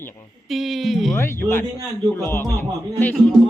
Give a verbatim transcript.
อย่างดีเฮ้ยอยู่บ้านงานอยู่กับพ่อพ่อไม่ได้